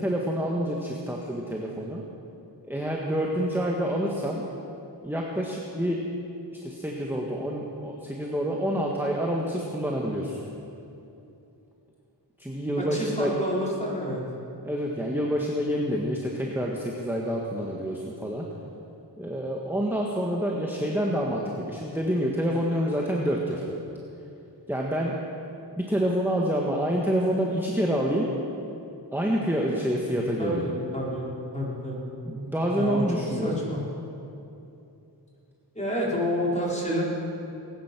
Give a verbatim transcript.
telefonu alınca çift hatlı bir telefonu, eğer dördüncü ayda alırsam yaklaşık bir işte sekiz oldu, on, sekiz doğru on altı ay aralıksız kullanabiliyorsun. Çünkü yılbaşında evet yani yılbaşında yenileniyor, işte tekrar bir sekiz ay daha kullanabiliyorsun falan. Ee, ondan sonra da ya şeyden daha mantıklı bir şey. Dediğim gibi telefonun ömrü zaten dört yıl. Yani ben bir telefonu alacağıma aynı telefondan iki kere alayım, aynı şey fiyata geliyor. Bazen onu düşünüyorum. Ya evet, o tarz şeyler